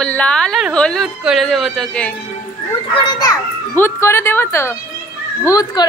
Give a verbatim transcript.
লাল আর হলুদ করে দেবো তোকে, ভূত করে দাও, ভূত করে দেবো তো, ভূত করে